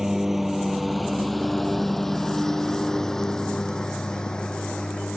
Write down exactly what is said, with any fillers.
(no speech)